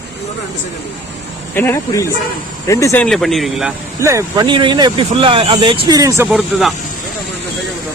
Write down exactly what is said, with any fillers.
என்னன்னா புரியல. ரெண்டு செகண்ட்ல பண்ணிடுவீங்களா? இல்ல பண்ணிடுவீங்கன்னா எப்படி ஃபுல்லா அந்த எக்ஸ்பீரியன்ஸை பொறுத்து தான்.